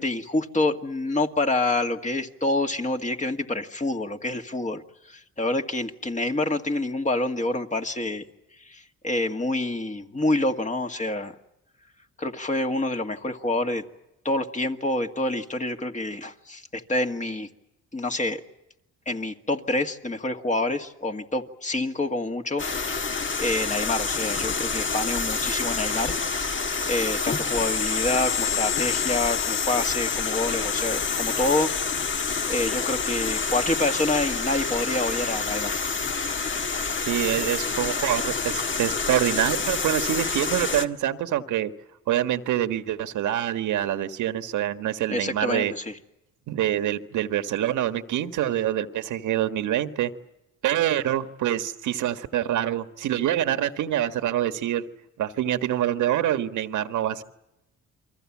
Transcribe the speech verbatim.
injusto, no para lo que es todo, sino directamente para el fútbol, lo que es el fútbol. La verdad que, que Neymar no tenga ningún balón de oro me parece eh, muy, muy loco, ¿no? O sea, creo que fue uno de los mejores jugadores de todos los tiempos, de toda la historia. Yo creo que está en mi, no sé, en mi top tres de mejores jugadores, o mi top cinco como mucho, eh, Neymar. O sea, yo creo que faneo muchísimo a Neymar. Eh, tanto jugabilidad como estrategia, como pase, como goles, o sea, como todo. Eh, yo creo que cualquier persona y nadie podría odiar a Neymar. Sí, es como un jugador es, es extraordinario, bueno, sigue siendo de estar en Santos, aunque obviamente debido a su edad y a las lesiones, no es el Neymar de, sí. de, del, del Barcelona dos mil quince o, de, o del P S G dos mil veinte, pero pues sí se va a hacer raro, si lo llega a ganar Rafinha va a ser raro decir Rafinha tiene un balón de oro y Neymar no va a ser.